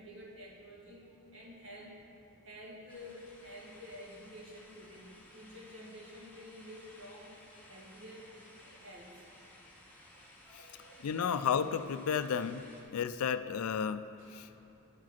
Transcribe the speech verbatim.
medical technology and health, health, health education. Future generation will live long and live health. You know how to prepare them is that uh,